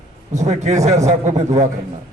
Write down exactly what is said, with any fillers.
उसमें केसीआर साहब को भी दुआ करना।